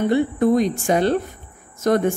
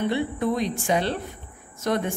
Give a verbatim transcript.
angle two itself. So this